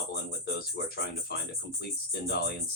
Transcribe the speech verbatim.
with those who are trying to find a complete Stendhalian